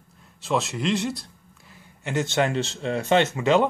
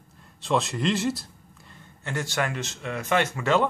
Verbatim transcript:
zoals je hier ziet. En dit zijn dus uh, vijf modellen.